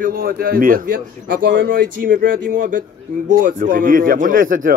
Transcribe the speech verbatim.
Fillohet, ja, dhjetë vjet, a ka me mra i qime për ati mua bet, më bëhet s'ka me mra gjatë.